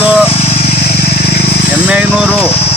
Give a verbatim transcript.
Yemmiganur